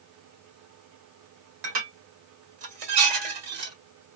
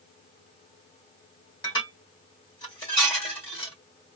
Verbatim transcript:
(no speech)